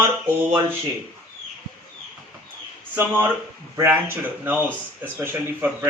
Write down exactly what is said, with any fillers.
oval shape. Some are branched nerves, especially for brain.